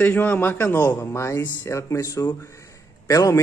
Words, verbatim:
seja uma marca nova, mas ela começou, pelo menos,